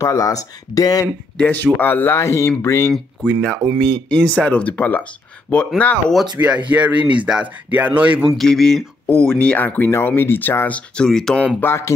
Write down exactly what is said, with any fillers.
palace, then they should allow him bring Queen Naomi inside of the palace. But now what we are hearing is that they are not even giving Ooni and Queen Naomi the chance to return back in